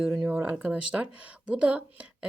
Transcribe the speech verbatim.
görünüyor arkadaşlar. Bu da